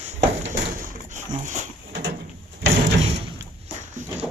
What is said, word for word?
No.